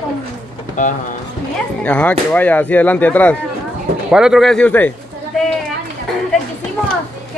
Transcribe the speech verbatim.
Ajá. Ajá, que vaya así adelante y atrás. ¿Cuál otro que decía usted? De, de que hicimos...